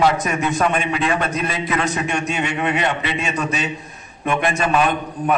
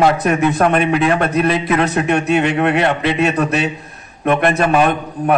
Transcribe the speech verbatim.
मागच्या दिवसामध्ये मीडियामधील एक क्युरिओसिटी होती, वेगवेगळे अपडेट येत होते लोकांच्या